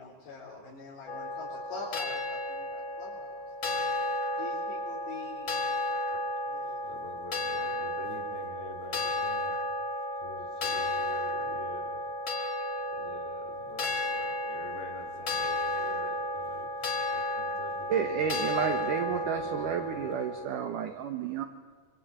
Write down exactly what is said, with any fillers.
Tell. And then like when it comes to Clubhouse, like when you got Clubhouse, these people be. Wait, wait, wait, wait. They be thinking everybody who is saying, yeah, yeah, but everybody not saying it. Like, it, it, it, like they want that celebrity lifestyle, like I'm beyond.